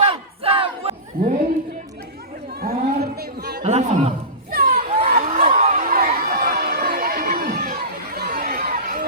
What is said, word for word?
Alasan